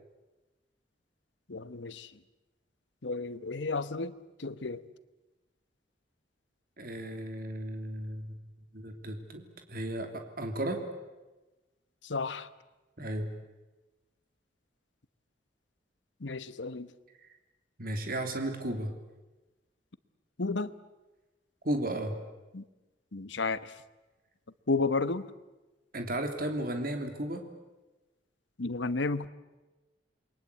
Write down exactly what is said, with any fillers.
Yani machine. Rồi hãy ao sớm chụp kìa. آه، هي أنقرة. صح. أيوة. ماشي اسألني انت. ماشي، إيه عاصمة كوبا؟ كوبا. كوبا اه. مش عارف. كوبا برضو. أنت عارف طيب مغنية من كوبا؟ مغنية من